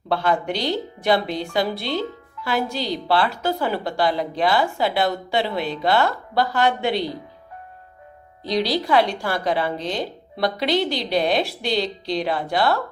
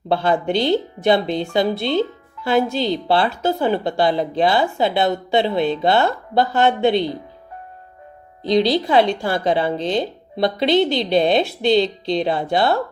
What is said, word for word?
ਬਹਾਦਰੀ ਜਾਂ ਬੇਸਮਝੀ? ਹਾਂਜੀ, ਪਾਠ ਤੋਂ ਸਾਨੂੰ ਪਤਾ ਲੱਗਿਆ ਸਾਡਾ ਉੱਤਰ ਹੋਏਗਾ ਬਹਾਦਰੀ। ਈੜੀ ਖਾਲੀ ਥਾਂ ਕਰਾਂਗੇ। ਮੱਕੜੀ ਦੀ ਡੈਸ਼ ਦੇਖ ਕੇ ਰਾਜਾ